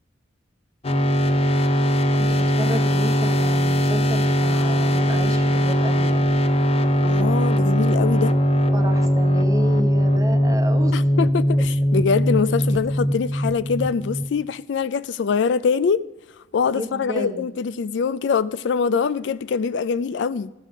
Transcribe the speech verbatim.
كنت باتفرّج على مسلسل بتاع عايش في جلباب أبي. آه، ده جميل أوي ده. فرح سنية بقى و بجد المسلسل ده بيحطني في حالة كده، بُصّي باحس إن أنا رجعت صغيرة تاني، وأقعد أتفرّج عليه قدّام جدًا. التلفزيون كده وأقضّي في رمضان، بجد كان بيبقى جميل أوي.